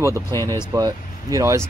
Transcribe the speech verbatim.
what the plan is, but you know, as